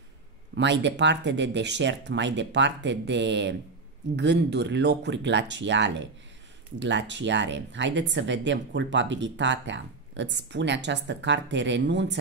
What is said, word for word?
mai departe de deșert, mai departe de gânduri, locuri glaciale, glaciare. Haideți să vedem culpabilitatea. Îți spune această carte, renunță